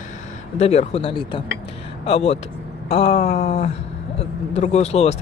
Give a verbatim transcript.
доверху налито. А вот, а другое слово